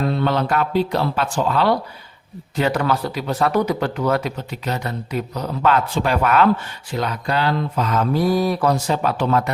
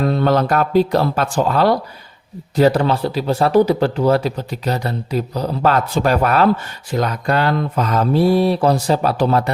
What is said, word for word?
melengkapi keempat soal. Dia termasuk tipe satu, tipe dua, tipe tiga, dan tipe empat. Supaya paham, silakan pahami konsep atau materi